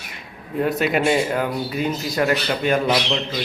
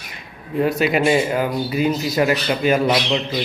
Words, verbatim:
Viewers, এখানে green fisher একটা pair lovebird রয়েছে।